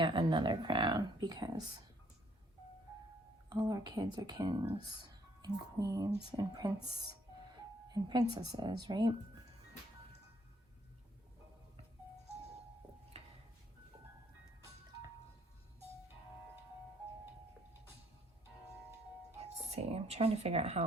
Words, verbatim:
another crown because all our kids are kings and queens and prince and princesses, right? Let's see, I'm trying to figure out how